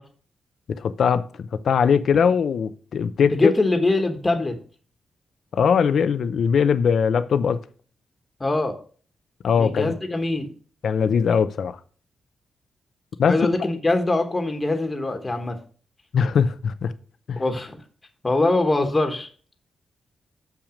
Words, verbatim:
بتحطها بتحطها عليه كده جبت وبتكتب. اللي بيقلب تابلت. اه، اللي بيقلب اللي بيقلب لابتوب اصلا. اه. اه، الجهاز كان ده جميل. كان لذيذ قوي بصراحه. عايز بس اقول لك ان الجهاز ده اقوى من جهازي دلوقتي عامه. والله والله ما بهزرش.